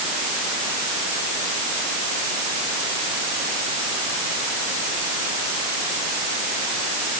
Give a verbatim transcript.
(no speech)